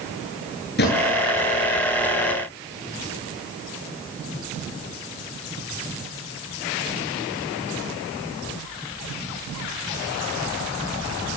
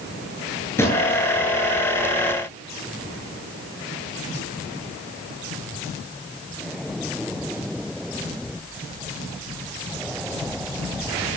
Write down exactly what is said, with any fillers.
(no speech)